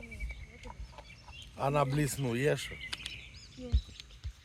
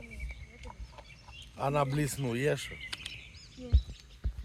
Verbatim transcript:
А на блісну є ще? Є.